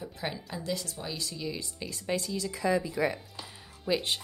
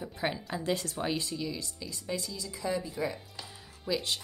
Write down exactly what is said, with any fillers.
footprint, and this is what I used to use. I used to basically use a Kirby grip, which